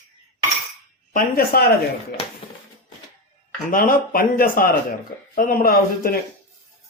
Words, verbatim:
പഞ്ചസാര ചേർക്കുക. എന്താണ്? പഞ്ചസാര ചേർക്കുക. അത് നമ്മുടെ ആവശ്യത്തിന്